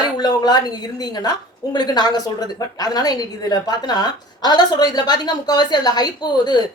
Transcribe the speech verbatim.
உள்ளவங்களா நீங்க இருந்தீங்கன்னா உங்களுக்கு நாங்க சொல்றது. பட் அதனால எங்களுக்கு இதுல பாத்தீங்கன்னா அதான் சொல்றோம், இதுல பாத்தீங்கன்னா முக்கால்வாசி அதுல ஹைப்பு இது